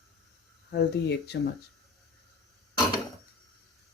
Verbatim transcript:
हल्दी एक चम्मच,